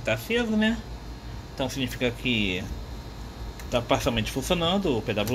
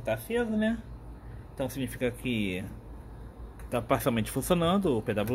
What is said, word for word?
tá aceso, né? Então significa que tá parcialmente funcionando o P W